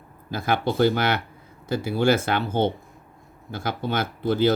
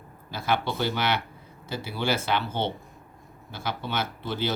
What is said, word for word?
นะครับก็เคยมาจนถึงเวลาสามหกนะครับก็มาตัวเดียว